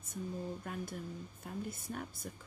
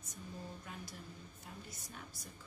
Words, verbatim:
some more random family snaps of